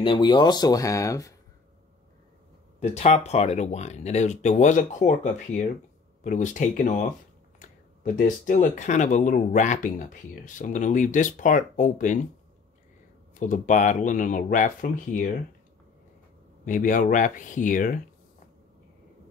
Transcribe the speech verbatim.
And then we also have the top part of the wine. Now there was, there was a cork up here, but it was taken off. But there's still a kind of a little wrapping up here. So I'm going to leave this part open for the bottle, and I'm going to wrap from here. Maybe I'll wrap here.